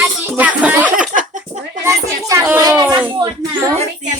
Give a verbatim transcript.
สีจับไหมสีจับไหมทั้งหมดนะ